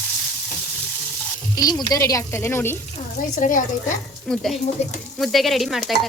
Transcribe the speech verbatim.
ಇಲ್ಲಿ ಮುದ್ದೆ ರೆಡಿ ಆಗ್ತಾ ಇದೆ ನೋಡಿ. ರೈಸ್ ರೆಡಿ ಆಗೈತೆ. ಮುದ್ದೆ ಮುದ್ದೆ ಮುದ್ದೆಗೆ ರೆಡಿ ಮಾಡ್ತಾ ಇದ್ದಾರೆ.